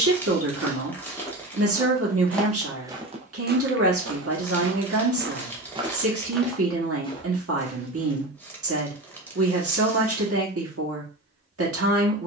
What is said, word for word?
Shipbuilder Colonel, Meserve of New Hampshire, came to the rescue by designing a gun sled, sixteen feet in length and five in the beam. Said, "We have so much to thank thee for. The time